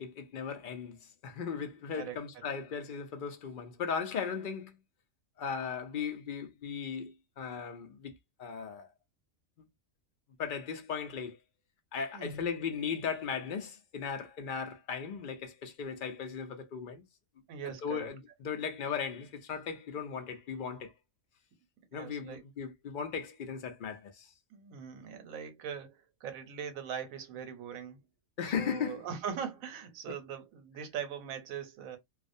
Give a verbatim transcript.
It it never ends with when it Correct, comes to correct. I P L season for those two months. But honestly, I don't think uh, we we we um we uh, but at this point, like I, I feel like we need that madness in our in our time, like especially when it's I P L season for the two months. Uh, Yes, Though correct. though it like never ends. It's not like we don't want it. We want it. You know, we Yes, like we, we want to experience that madness. mm, yeah, like uh, currently the life is very boring. So so the this type of matches uh,